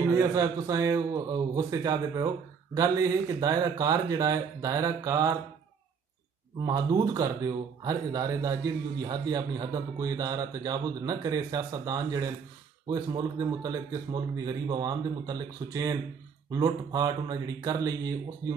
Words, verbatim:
मीर साहब तुसां गुस्से चाहते पे हो, गल ये है कि दायरा कार जिहड़ा है दायरा कार महदूद कर दिओ हर इदारे दा, जिहड़ी उहदी हद है अपनी हदां तो कोई इदारा तजावुज़ न करे। सियासतदान जिहड़े वो इस मुल्क के मुतलक इस मुल्क की गरीब आवाम के मुतलक सुचेन, लुट फाट उन्हें जिहड़ी कर लई है उस